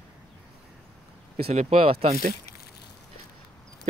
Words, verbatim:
que se le poda bastante.